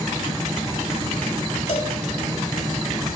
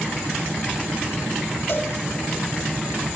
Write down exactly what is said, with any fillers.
(no speech)